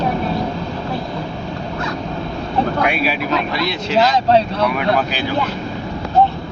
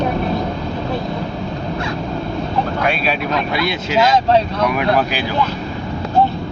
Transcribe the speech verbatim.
કઈ ગાડીમાં ફરીએ છીએ કોમેન્ટમાં કહેજો.